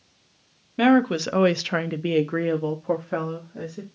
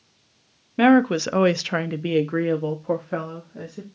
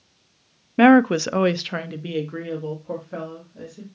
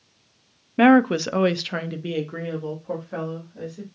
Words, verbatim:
Merrick was always trying to be agreeable, poor fellow, as if